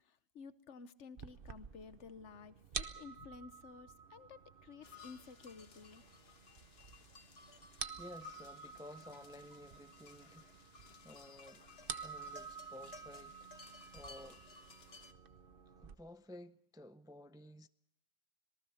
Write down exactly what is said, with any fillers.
Youth constantly compare their life with influencers, and that creates insecurity. Yes, uh, because online everything uh, uh, looks perfect. Uh, Perfect uh, bodies,